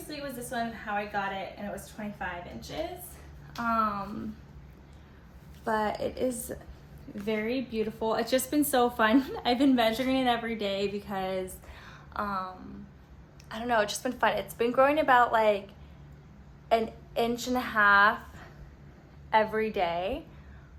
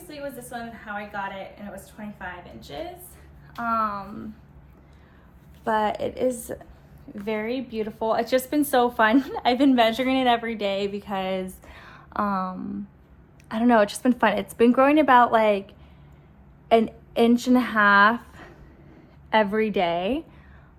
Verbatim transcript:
It was this one, how I got it, and it was twenty-five inches. Um, but it is very beautiful. It's just been so fun. I've been measuring it every day because, um, I don't know, it's just been fun. It's been growing about like an inch and a half every day.